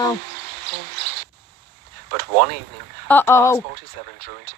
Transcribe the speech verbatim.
Oh. But one evening, Uh-oh. Class forty-seven drew into